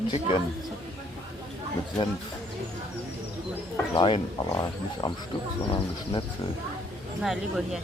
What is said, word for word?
Chicken mit Senf. Klein, aber nicht am Stück, sondern geschnetzelt. Nein, lieber hier.